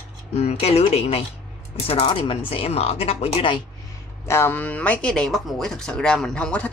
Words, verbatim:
um, cái lưới điện này. Và sau đó thì mình sẽ mở cái nắp ở dưới đây. Um, mấy cái đèn bắt muỗi thật sự ra mình không có thích